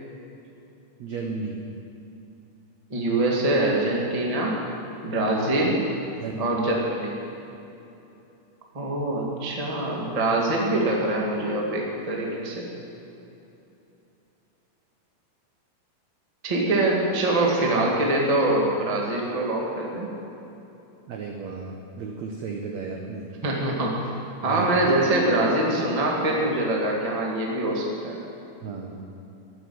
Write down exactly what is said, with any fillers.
Germany, U S A, Argentina, Brazil और Germany. Germany. ओह अच्छा, Brazil भी लग रहा है मुझे अब एक तरीके से। ठीक है, चलो फिलहाल के लिए तो ब्राजील को लॉक कर दें। अरे वाह, बिल्कुल सही बताया आपने। हाँ, मैंने जैसे ब्राजील सुना फिर मुझे लगा कि हाँ ये भी हो सकता है। हाँ।